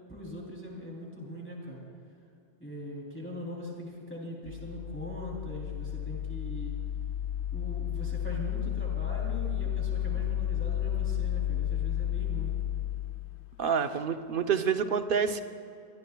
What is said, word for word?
Para os outros é, é muito ruim, né, cara? É, querendo ou não, você tem que ficar ali prestando contas, você tem que... O, você faz muito trabalho e a pessoa que é mais valorizada não é você, né, cara? Isso às vezes é bem ruim. Ah, muitas vezes acontece